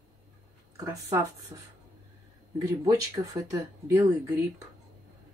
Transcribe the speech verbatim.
красавцев, грибочков. Это белый гриб.